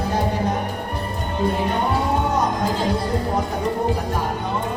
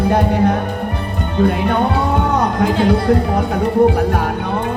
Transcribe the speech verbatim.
ได้ไหมฮะอยู่ไหนเนาะใครจะลุกขึ้นพร้อมกับลูกๆหลานๆเนาะ